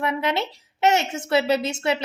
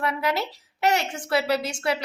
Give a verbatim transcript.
one కానీ లేదా X square by be square